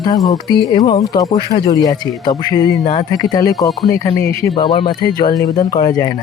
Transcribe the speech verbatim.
শ্রদ্ধা ভক্তি এবং তপস্যা জড়িয়ে আছে। তপস্যা যদি না থাকে তাহলে কখনো এখানে এসে বাবার মাথায় জল নিবেদন করা যায় না।